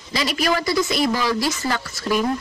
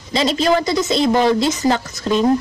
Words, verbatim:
Then if you want to disable this lock screen,